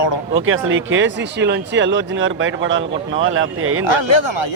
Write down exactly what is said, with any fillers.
Okay, అసలు ఈ KCC నుంచి అల్లు అర్జున్ గారు బయటపడాలనుకుంటున్నావా లేకపోతే ఏంది? లేదన్నా,